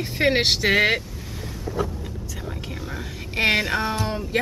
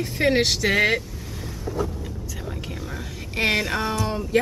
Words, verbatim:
Finished it. Turn my camera. And um, yeah.